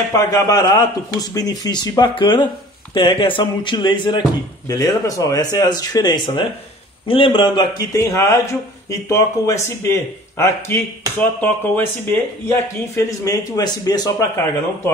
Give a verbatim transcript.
pagar barato, custo-benefício bacana, pega essa multilaser aqui. Beleza, pessoal? Essa é as diferenças, né? E lembrando, aqui tem rádio e toca U S B. Aqui só toca U S B e aqui, infelizmente, o U S B é só para carga, não toca.